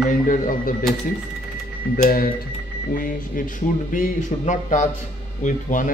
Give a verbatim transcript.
remainder of the basics that we it should be should not touch with one